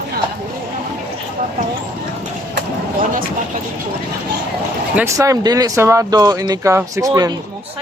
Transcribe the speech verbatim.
Next time, dili sarado ini ka six p m